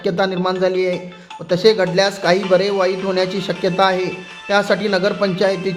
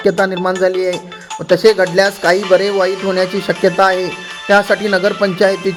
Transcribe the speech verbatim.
शक्यता निर्माण झाली आहे. तसे घडल्यास काही बरे वाईट होण्याची शक्यता आहे. त्यासाठी नगरपंचायतीची